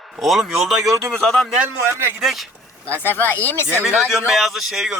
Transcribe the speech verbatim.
Oğlum yolda gördüğümüz adam değil mi o Emre? Gidek. Lan Sefa iyi misin? Yemin lan ediyorum yok. Beyazı şey gör.